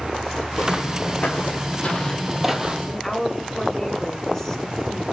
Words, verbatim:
An hour before daybreak is